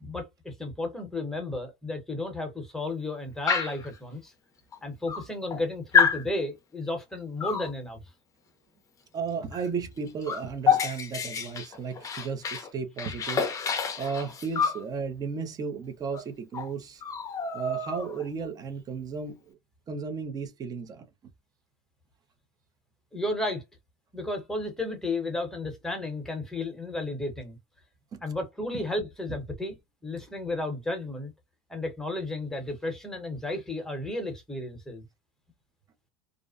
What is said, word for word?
But it's important to remember that you don't have to solve your entire life at once, and focusing on getting through today is often more than enough. Uh, I wish people uh, understand that advice, like just stay positive, uh, feels uh, dismissive because it ignores uh, how real and consum- consuming these feelings are. You're right, because positivity without understanding can feel invalidating. And what truly helps is empathy, listening without judgment, and acknowledging that depression and anxiety are real experiences.